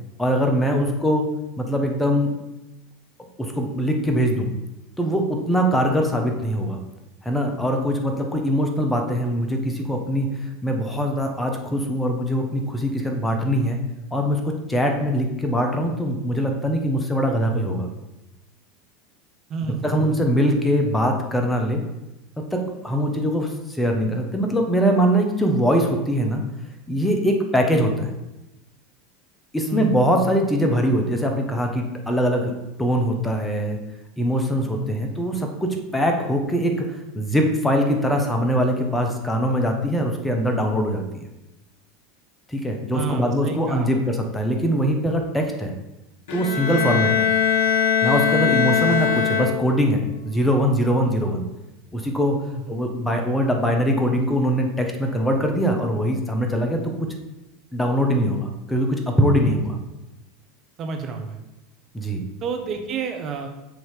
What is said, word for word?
और अगर मैं उसको मतलब एकदम उसको लिख के भेज दूँ, तो वो उतना कारगर साबित नहीं होगा, है ना? और कुछ मतलब कोई इमोशनल बातें हैं, मुझे किसी को अपनी मैं बहुत ज़्यादा आज खुश हूँ और मुझे वो अपनी खुशी किसी के साथ बाँटनी है और मैं उसको चैट में लिख के बाँट रहा हूँ, तो मुझे लगता नहीं कि मुझसे बड़ा गधा कोई होगा। जब तक हम उनसे मिल के बात कर ना लें, तब तक हम उन चीज़ों को शेयर नहीं कर सकते। मतलब मेरा मानना है कि जो वॉइस होती है ना, ये एक पैकेज होता है। इसमें हुँ, बहुत सारी चीज़ें भरी होती हैं, जैसे आपने कहा कि अलग-अलग टोन होता है, इमोशंस होते हैं, तो वो सब कुछ पैक होके एक ज़िप फ़ाइल की तरह सामने वाले के पास कानों में जाती है और उसके अंदर डाउनलोड हो जाती है, ठीक है? जो उसको बाद हाँ, में सही उसको कहा। अनज़िप कर सकता है। लेकिन वहीं पे अगर टेक्स्ट है, तो वो सिंगल फॉर्मेट है, ना उसके अंदर इमोशन है, ना कुछ है, बस कोडिंग है, zero one zero one zero one. उसी को वो बाइ वो ड बाइनरी कोडिंग को उन्होंने टेक्स्ट में कन्वर्ट कर दिया और वही सामने चला गया, तो कुछ डाउनलोड ही नहीं होगा, क्योंकि कुछ अपलोड ही नहीं हुआ। समझ रहा हूँ मैं। जी। तो देखिए अ